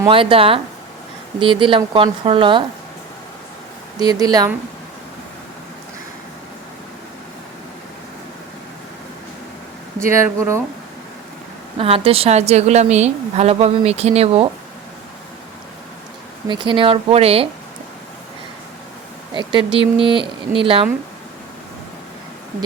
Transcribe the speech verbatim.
ময়দা দিয়ে দিলাম, কর্নফ্লাওয়ার দিয়ে দিলাম, জিরার গুঁড়ো। হাতের সাহায্যে এগুলো আমি ভালোভাবে মেখে নেব। মেখে নেওয়ার পরে একটা ডিম নিয়ে নিলাম।